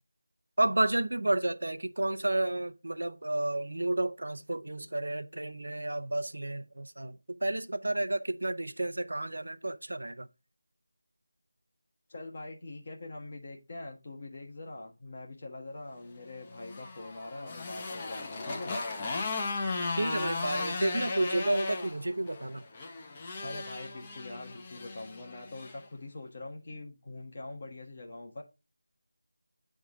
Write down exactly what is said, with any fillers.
अब बजट भी बढ़ जाता है कि कौन सा मतलब मोड ऑफ ट्रांसपोर्ट यूज करें, ट्रेन लें या बस लें, कौन सा। तो पहले से पता रहेगा कितना डिस्टेंस है, कहाँ जाना है, तो अच्छा रहेगा। चल भाई ठीक है, फिर हम भी देखते हैं, तू भी देख जरा, मैं भी चला जरा, मेरे भाई का फोन आ रहा है, मैं बात करके आता हूँ, ठीक है। ठीक है भाई, देखना कोई जगह होगा तो मुझे भी बताना। अरे भाई बिल्कुल यार, बिल्कुल बताऊंगा, मैं तो उल्टा खुद ही सोच रहा हूँ कि घूम के आऊँ बढ़िया सी जगहों पर।